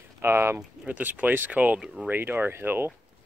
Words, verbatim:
Um, we're at this place called Radar Hill.